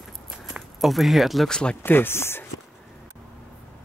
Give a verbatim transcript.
Over here it looks like this.